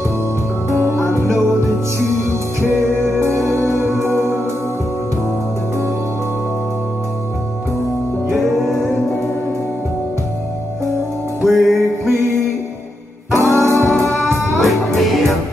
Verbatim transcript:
I know that you care. Yeah, wake me up. Wake me up.